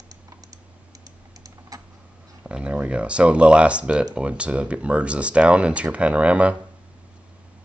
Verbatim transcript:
And there we go. So the last bit would to merge this down into your panorama.